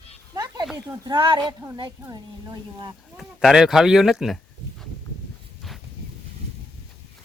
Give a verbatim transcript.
નાખી દીધું ધ્રાર હેઠું નાખ્યું એની લોહીમાં. તારે ખાવી એવું નથી ને?